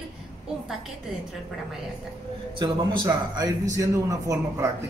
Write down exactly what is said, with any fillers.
un paquete dentro del programa de Altair. Se lo vamos a, a ir diciendo de una forma práctica.